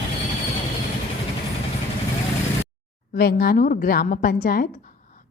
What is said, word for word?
വെങ്ങാനൂർ ഗ്രാമപഞ്ചായത്ത്